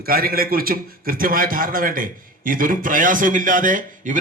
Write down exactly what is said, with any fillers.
കാര്യങ്ങളെക്കുറിച്ചും കൃത്യമായ ധാരണ വേണ്ടേ? ഇതൊരു പ്രയാസവുമില്ലാതെ ഇവർ